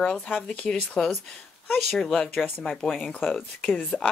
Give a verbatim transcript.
Girls have the cutest clothes. I sure love dressing my boy in clothes because I